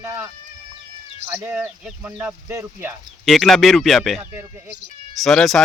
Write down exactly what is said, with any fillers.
એક ના બે રૂપિયા આપે. સરસ.